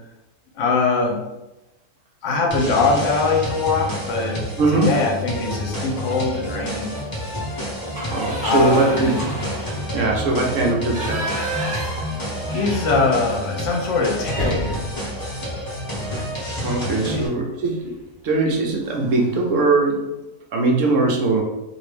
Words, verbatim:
Uh, I have a dog that I like to walk, but Mhm. today I think it's just too cold and raining. Should we let him? Yeah, should we let him do the show? He's uh some sort of terrier. Okay, so there is, is it a big dog or a medium or a small?